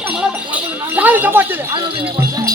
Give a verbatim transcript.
யாரு சம்பாதிச்சது?